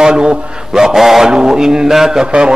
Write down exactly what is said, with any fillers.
وقالوا إنا كفرنا